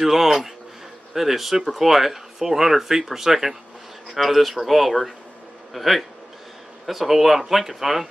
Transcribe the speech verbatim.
Too long. That is super quiet, four hundred feet per second out of this revolver. But hey, that's a whole lot of plinking fun.